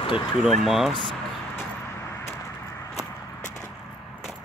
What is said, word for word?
The Tudor Mosque.